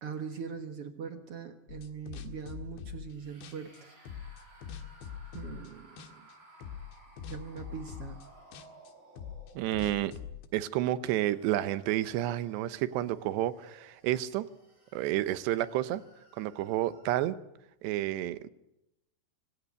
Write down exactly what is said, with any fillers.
Abro y cierro sin ser puerta. En mi viajo mucho sin ser puerta. Dame una pista. Mm, es como que la gente dice, ay, no, es que cuando cojo esto, eh, esto es la cosa, cuando cojo tal, eh,